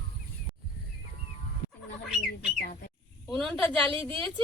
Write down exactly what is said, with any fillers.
উনুনটা জ্বালিয়ে দিয়েছি।